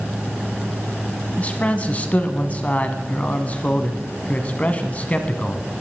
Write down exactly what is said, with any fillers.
Miss Frances stood at one side, her arms folded, her expression skeptical.